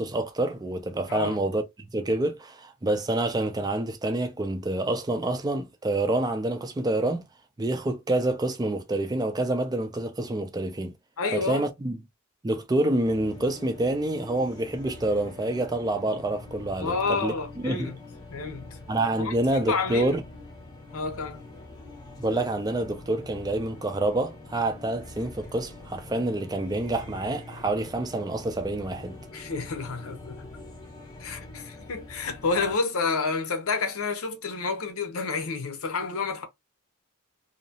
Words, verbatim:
اكتر وتبقى فعلا اه. الموضوع كبر. بس انا عشان كان عندي في تانية كنت اصلا اصلا طيران، عندنا قسم طيران بياخد كذا قسم مختلفين او كذا مادة من كذا قسم مختلفين. فتلاقي ايوه. مثلا دكتور من قسم تاني هو ما بيحبش طيران، فيجي يطلع بقى القرف كله عليك. طب ليه؟ اه فهمت فهمت. انا عندنا وانتوا دكتور، عاملين. اه كان. بقول لك عندنا دكتور كان جاي من كهرباء، قعد ثلاث سنين في القسم، حرفيا اللي كان بينجح معاه حوالي خمسة من أصل سبعين واحد. هو انا بص، انا أنا مصدقك عشان انا شفت المواقف دي قدام عيني، بس الحمد لله ما